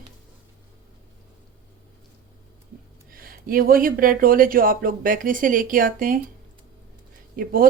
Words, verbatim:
ये वही bread roll है जो आप लोग बेकरी से लेके आते हैं। ये बहुत